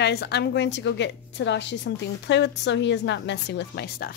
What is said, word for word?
Guys, I'm going to go get Tadashi something to play with so he is not messing with my stuff.